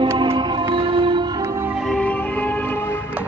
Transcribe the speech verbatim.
(no speech)